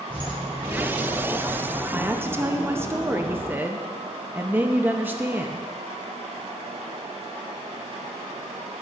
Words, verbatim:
I have to tell you my story, he said, and then you'd understand.